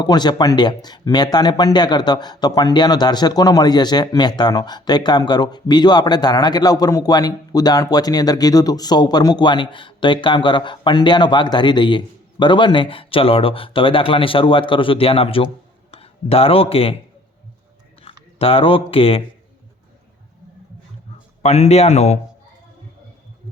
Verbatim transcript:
કોણ છે? પંડ્યા. મહેતાને પંડ્યા કરતો તો પંડ્યાનો ધારસદ કોનો મળી જશે? મહેતાનો. તો એક કામ કરો, બીજો આપણે ધારણા કેટલા ઉપર મૂકવાની? ઉદાહરણ પાંચની અંદર કીધું હતું સો ઉપર મૂકવાની. તો એક કામ કરો, પંડ્યાનો ભાગ ધારી દઈએ, બરાબર ને? ચલો હડો. તો હવે દાખલાની શરૂઆત કરું છું, ધ્યાન આપજો. ધારો કે ધારો કે પંડ્યાનો